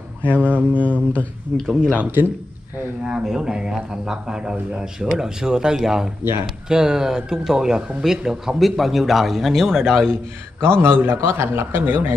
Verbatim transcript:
heo cũng như là ông Chính. Cái miễu này thành lập đời sửa đời xưa tới giờ. Dạ. Chứ chúng tôi là không biết được, không biết bao nhiêu đời. Nếu là đời có người là có thành lập cái miễu này